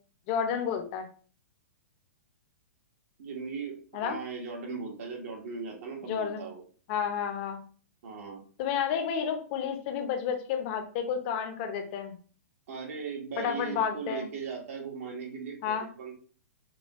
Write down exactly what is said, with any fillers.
Jordan बोलता है। जिंदगी है ना? हाँ, ये जॉर्डन बोलता है, जब जॉर्डन में जाता है ना तब बोलता जॉर्डन। है वो। हाँ हाँ हाँ। हाँ। तुम्हें याद है एक बार ये लोग पुलिस से भी बच बच के भागते, कोई कांड कर देते हैं। अरे एक बार ये फटाफट इसको भागते हैं। लेके जाता है घुमाने के लिए हाँ। College bunk